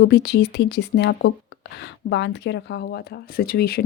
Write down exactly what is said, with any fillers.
जो भी चीज़ थी जिसने आपको बांध के रखा हुआ था, सिचुएशन